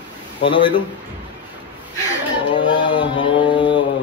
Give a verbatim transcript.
Kung ano ba ito? Oh, oh.